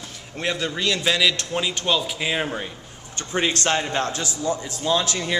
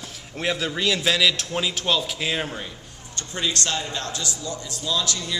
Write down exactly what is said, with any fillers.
And we have the reinvented twenty twelve Camry, which we're pretty excited about. Just It's launching here.